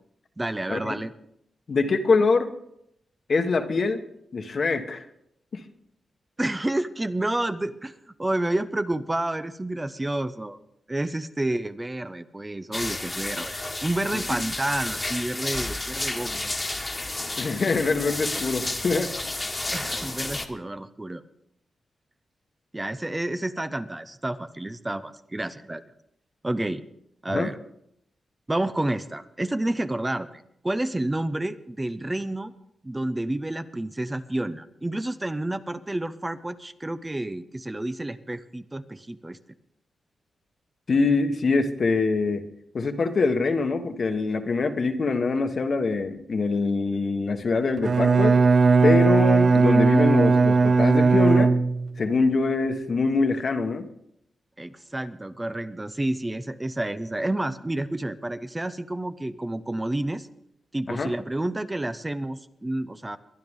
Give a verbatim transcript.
Dale, a ver, Ok. dale. ¿De qué color es la piel de Shrek? Es que no, te- Oye, me habías preocupado, eres un gracioso. Es este verde, pues, obvio que es verde. Un verde pantano, sí, verde, verde gómez. Verde verde oscuro. Verde oscuro, verde oscuro. Ya, ese, e- ese estaba cantado, ese estaba fácil, ese estaba fácil. Gracias, gracias. Ok, a Ajá. ver. Vamos con esta. Esta tienes que acordarte. ¿Cuál es el nombre del reino donde vive la princesa Fiona? Incluso está en una parte de Lord Farquaad, creo que, que se lo dice el espejito, espejito este. Sí, sí, este, pues es parte del reino, ¿no? Porque en la primera película nada más se habla de, de la ciudad de, de Farquaad, pero donde viven los, los papás de Fiona, según yo, es muy, muy lejano, ¿no? Exacto, correcto. Sí, sí, esa, esa es, esa. Es más, mira, escúchame, para que sea así como que, como comodines, tipo, si la Ajá. pregunta que le hacemos, mm, o sea,